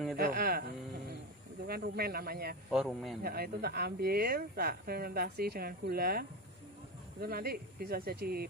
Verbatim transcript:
Itu. Uh, uh. Hmm. Itu kan rumen namanya. Oh, rumen. Ya, itu tak ambil, tak fermentasi dengan gula. Itu nanti bisa jadi